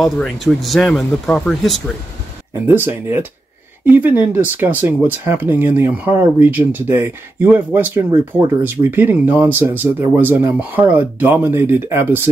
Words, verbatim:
bothering to examine the proper history. And this ain't it. Even in discussing what's happening in the Amhara region today, you have Western reporters repeating nonsense that there was an Amhara-dominated Abyssinia